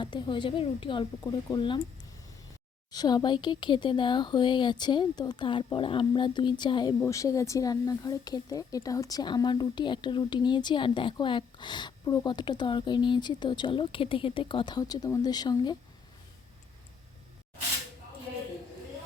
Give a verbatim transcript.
হাতে হয়ে যাবে। রুটি অল্প করে করলাম। সবাইকে খেতে দেওয়া হয়ে গেছে। তো তারপর আমরা দুই চায়ে বসে গেছি রান্নাঘরে খেতে। এটা হচ্ছে আমার রুটি, একটা রুটি নিয়েছি আর দেখো এক পুরো কতটা তরকারি নিয়েছি। তো চলো খেতে খেতে কথা হচ্ছে তোমাদের সঙ্গে।